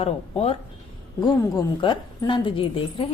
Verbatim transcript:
और घूम घूम कर नंद जी देख रहे हैं।